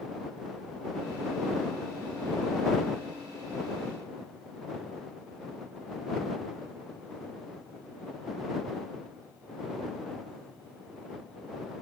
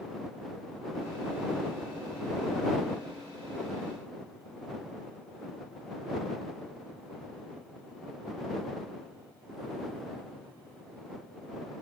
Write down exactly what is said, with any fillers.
(no speech)